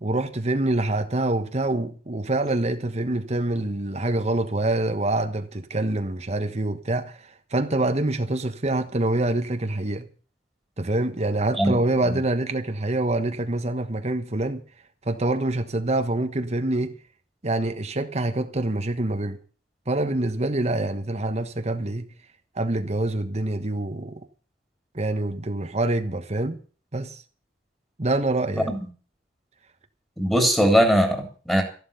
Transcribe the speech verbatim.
ورحت فهمني لحقتها وبتاع و- وفعلا لقيتها فهمني بتعمل حاجة غلط، وهي- وقاعدة بتتكلم مش عارف ايه وبتاع. فانت بعدين مش هتثق فيها حتى لو هي قالت لك الحقيقة. انت فاهم يعني؟ حتى لو هي بعدين قالت لك الحقيقة وقالت لك مثلا انا في مكان فلان، فانت برضه مش هتصدقها. فممكن فهمني ايه، يعني الشك هيكتر المشاكل ما بينكم. فانا بالنسبة لي لا، يعني تلحق نفسك قبل ايه، قبل الجواز والدنيا دي و... يعني والد- والحوار يكبر، فاهم؟ بس ده انا رأيي يعني. بص والله انا معاك